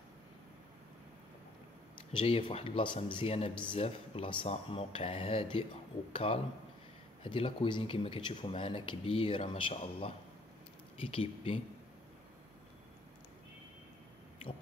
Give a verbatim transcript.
جايه في واحد البلاصه مزيانه بزاف، بلاصه موقع هادئ وكالم. هذه لا كويزين كما كتشوفوا معنا كبيره ما شاء الله، ايكيبي